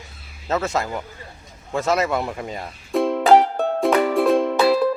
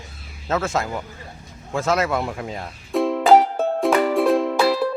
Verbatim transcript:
နောက်တစ်ဆိုင်ပေါ့ဝယ်စားလိုက်ပါဦးမခင်ဗျာ